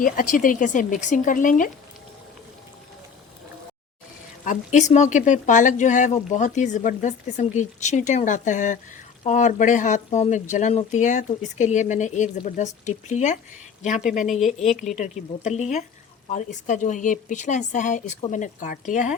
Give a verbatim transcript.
ये अच्छी तरीके से मिक्सिंग कर लेंगे। अब इस मौके पे पालक जो है वो बहुत ही ज़बरदस्त किस्म की छींटें उड़ाता है और बड़े हाथ पाँव में जलन होती है, तो इसके लिए मैंने एक ज़बरदस्त टिप ली है, जहाँ पे मैंने ये एक लीटर की बोतल ली है और इसका जो ये पिछला हिस्सा है इसको मैंने काट लिया है